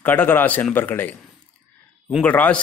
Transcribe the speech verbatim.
கடகராசி அன்பர்களே, உங்கள் ராசி